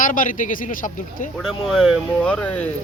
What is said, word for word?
কার বাড়িতে গেছিল সাপ ধরতে? ওটা মোহর